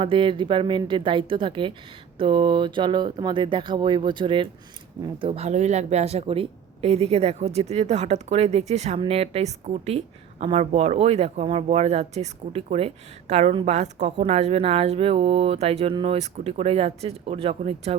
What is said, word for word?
আমাদের ডিপার্টমেন্টের দায়িত্ব থাকে। তো চলো তোমাদের দেখাবো এই বছরের, তো ভালোই লাগবে আশা করি। এইদিকে দেখো যেতে যেতে হঠাৎ করে দেখছি সামনে একটা স্কুটি, আমার বর, ওই দেখো আমার বর যাচ্ছে স্কুটি করে, কারণ বাস কখন আসবে না আসবে ও তাই জন্য স্কুটি করে যাচ্ছে, ওর যখন ইচ্ছা